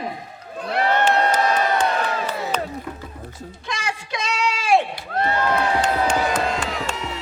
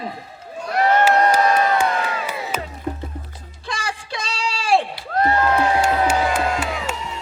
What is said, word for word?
Cascade!